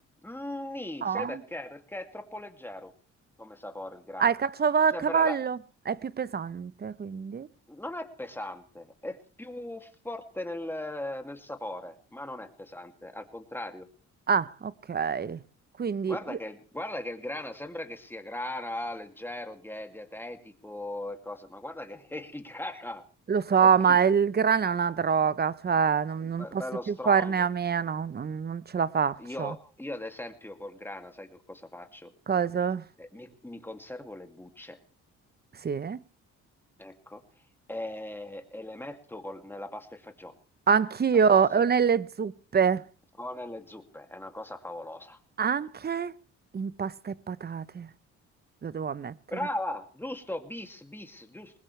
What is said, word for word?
Mm, nì, sai No? perché? Perché è troppo leggero come sapore il Ah, il granchio. Sembrerà... caciocavallo è più pesante, quindi. Non è pesante, è più forte nel, nel sapore, ma non è pesante, al contrario. Ah, ok. Quindi, Guarda che, guarda che il grana sembra che sia grana, leggero, die- dietetico e cose, ma guarda che il grana lo so, è ma più il grano è una droga, cioè non, non be- posso bello più farne a strong. meno, non, non ce la faccio. Io, io ad esempio col grana, sai che cosa faccio? Cosa? Eh, mi, mi conservo le bucce, Sì. ecco, e, e le metto col- nella pasta e fagioli. Anch'io, Una o cosa, nelle zuppe, o nelle zuppe, è una cosa favolosa. anche in pasta e patate, lo devo ammettere. Brava, giusto, bis, bis, giusto.